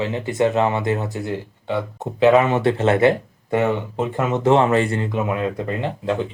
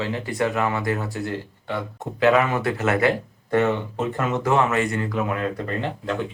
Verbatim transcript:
হয় না, টিচাররা আমাদের হচ্ছে যে খুব প্যারার মধ্যে ফেলাই দেয়, তো পরীক্ষার মধ্যেও আমরা এই জিনিসগুলো মনে রাখতে পারি না। দেখো